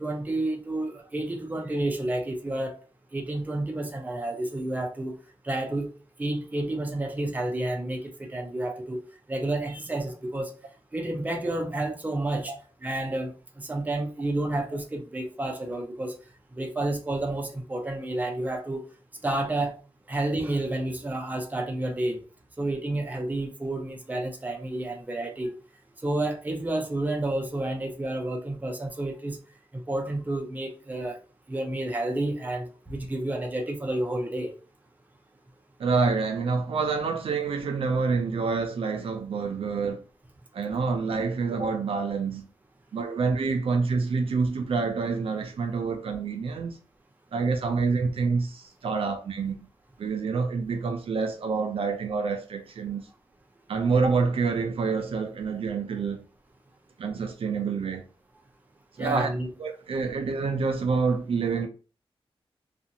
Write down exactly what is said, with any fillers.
twenty to eighty to twenty ratio. Like if you are eating twenty percent unhealthy, so you have to try to eat eighty percent at least healthy and make it fit, and you have to do regular exercises because it impact your health so much. And um, sometimes you don't have to skip breakfast at all because breakfast is called the most important meal, and you have to start a healthy meal when you sta- are starting your day. So eating a healthy food means balanced timing and variety. So uh, if you are a student also, and if you are a working person, so it is important to make uh, your meal healthy and which give you energetic for the whole day. Right. I mean, of course, I'm not saying we should never enjoy a slice of burger. I know life is about balance. But when we consciously choose to prioritize nourishment over convenience, I guess amazing things start happening because, you know, it becomes less about dieting or restrictions and more about caring for yourself in a gentle and sustainable way. So, yeah, Yeah, and it it isn't just about living